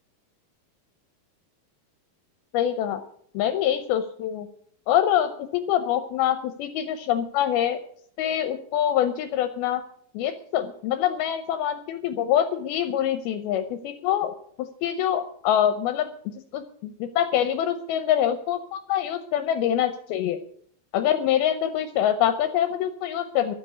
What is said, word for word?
सही कहा। मैं भी यही सोचती हूँ। और किसी को रोकना, किसी की जो क्षमता है उससे उसको वंचित रखना, ये तो सब मतलब मैं ऐसा मानती हूँ कि बहुत ही बुरी चीज है। किसी को उसकी जो अ, मतलब जिस उस, जितना कैलिबर उसके अंदर है उसको उसको उतना यूज करने देना चाहिए। अगर मेरे अंदर कोई श- ताकत है, मुझे उसको यूज करना